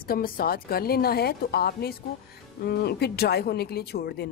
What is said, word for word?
इसका मसाज कर लेना है। तो आपने इसको फिर ड्राई होने के लिए छोड़ देना।